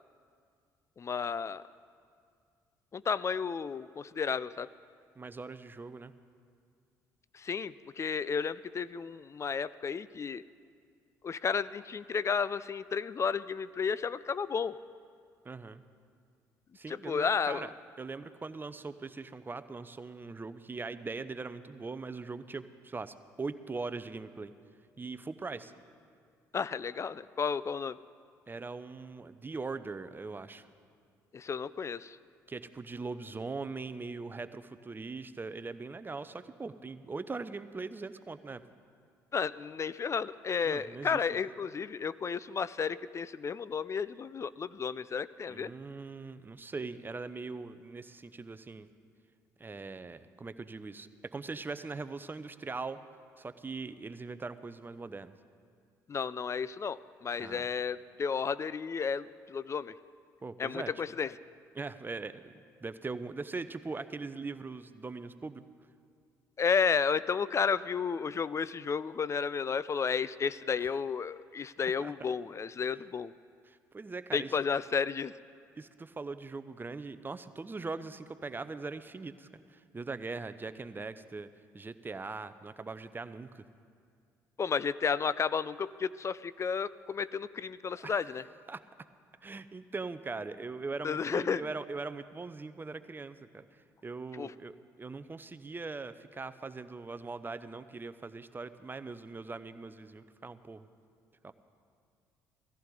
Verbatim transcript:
uma um tamanho considerável, sabe? Mais horas de jogo, né? Sim, porque eu lembro que teve um, uma época aí que os caras a gente entregava assim três horas de gameplay e achava que tava bom. Uhum. Sim, tipo, eu, ah, cara, eu lembro que quando lançou o PlayStation quatro, lançou um jogo que a ideia dele era muito boa, mas o jogo tinha, sei lá, oito horas de gameplay. E full price. Ah, legal, né? Qual, qual o nome? Era um The Order, eu acho. Esse eu não conheço. Que é tipo de lobisomem, meio retrofuturista. Ele é bem legal, só que, pô, tem oito horas de gameplay e duzentos conto, né? Ah, nem ferrando. É, não, cara, existe. Inclusive, eu conheço uma série que tem esse mesmo nome e é de lobisomem. Será que tem a ver? Hum, não sei. Era meio nesse sentido, assim... É, como é que eu digo isso? É como se eles estivessem na Revolução Industrial, só que eles inventaram coisas mais modernas. Não, não é isso não. Mas ah. é The Order e é de lobisomem. Pô, é muita é, coincidência. Tipo, é, é, deve ter algum... Deve ser tipo aqueles livros domínios públicos. É, ou então o cara viu, jogou esse jogo quando era menor e falou, é, esse daí é o, esse daí é o bom, esse daí é o do bom. Pois é, cara. Tem que fazer uma série disso. Isso que tu falou de jogo grande, nossa, todos os jogos assim que eu pegava, eles eram infinitos, cara. Deus da Guerra, Jack and Dexter, G T A, não acabava G T A nunca. Pô, mas G T A não acaba nunca porque tu só fica cometendo crime pela cidade, né? Então, cara, eu, eu, era muito, eu, era, eu era muito bonzinho quando era criança, cara. Eu, eu, eu não conseguia ficar fazendo as maldades, não queria fazer história, mas meus, meus amigos, meus vizinhos que ficavam, porra.